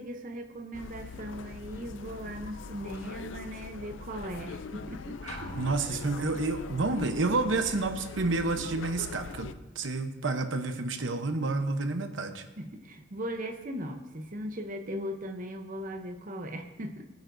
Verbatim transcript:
Peguei sua recomendação aí, vou lá no cinema, né, ver qual é. Nossa, eu, eu, vamos ver. Eu vou ver a sinopse primeiro antes de me arriscar, porque eu, se eu pagar pra ver filmes de terror, eu vou embora, não vou ver nem metade. Vou ler a sinopse. Se não tiver terror também, eu vou lá ver qual é.